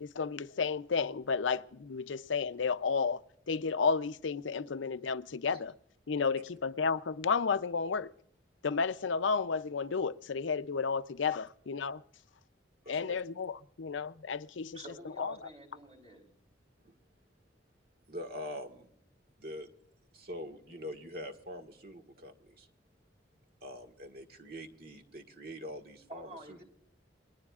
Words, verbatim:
it's going to be the same thing. But like we were just saying, they're all, they did all these things and implemented them together, you know, to keep us down, because one wasn't going to work. The medicine alone wasn't going to do it. So they had to do it all together, you know. And there's more, you know, the education so system. The, um, the, so, you know, you have pharmaceutical companies, um, and they create the, they create all these pharmaceutical.